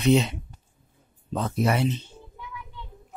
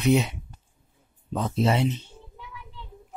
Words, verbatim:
है, बाकी आए नहीं।